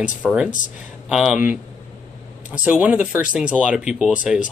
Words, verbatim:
inference. Um, so one of the first things a lot of people will say is